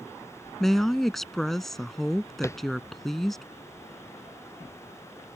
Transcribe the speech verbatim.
May I express a hope that you are pleased